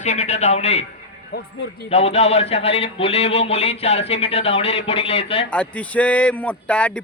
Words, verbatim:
Metre धावणे चौदा वर्षाखालील मुले व मुली चारशे मीटर धावणे रिपोर्टिंगला यायचंय. अतिशय मोठा